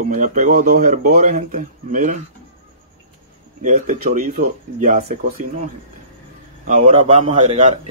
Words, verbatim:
Como ya pegó dos hervores, gente, miren. Este chorizo ya se cocinó, gente. Ahora vamos a agregar